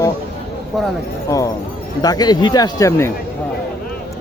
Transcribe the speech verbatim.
করা লাগবে। ও ডাকে হিট আসছে আপনি?